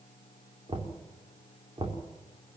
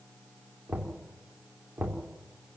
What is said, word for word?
(no speech)